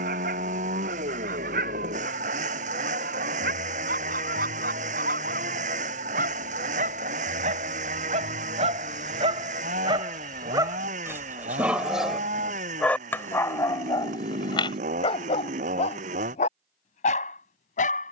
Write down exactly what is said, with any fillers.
(no speech)